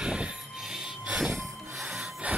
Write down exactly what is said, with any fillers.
(no speech)